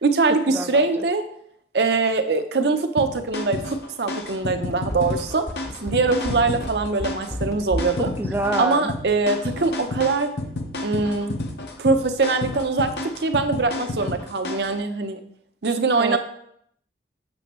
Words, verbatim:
üç aylık bir süreydi. Ee, kadın futbol takımındaydım, futsal takımındaydım daha doğrusu. Diğer okullarla falan böyle maçlarımız oluyordu. Güzel. Ama e, takım o kadar m, profesyonellikten uzaktı ki ben de bırakmak zorunda kaldım. Yani hani düzgün oynamak